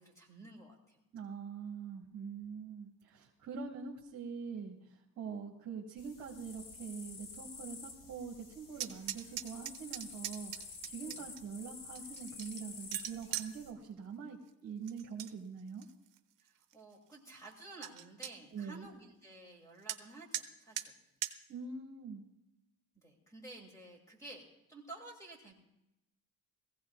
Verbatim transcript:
를 잡는 것 같아요. 아 음. 그러면 혹시 어 그 지금까지 이렇게 네트워크를 쌓고 이렇게 친구를 만드시고 하시면서 지금까지 연락하시는 분이라든지 그런 관계가 혹시 남아 있 있는 경우도 있나요? 어 그 자주는 아닌데 네. 간혹 인제 연락은 하죠 사실. 음. 네. 근데 인제 그게 좀 떨어지게 되